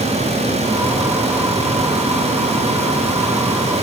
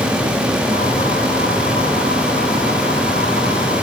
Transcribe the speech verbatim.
(no speech)